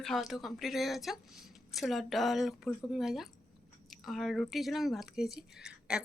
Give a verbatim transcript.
খাওয়া তো কমপ্লিট হয়ে গেছে। ছোলার ডাল, ফুলকপি ভাজা আর রুটি ছিল, আমি ভাত খেয়েছি।